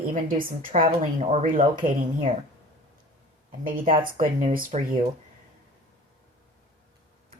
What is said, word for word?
even do some traveling or relocating here. And maybe that's good news for you.